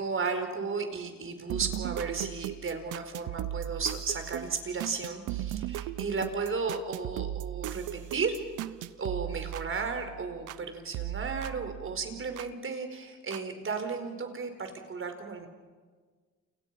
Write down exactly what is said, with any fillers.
algo y, y busco a ver si de alguna forma puedo sacar inspiración y la puedo o, o repetir o mejorar o perfeccionar o, o simplemente eh, darle un toque particular como el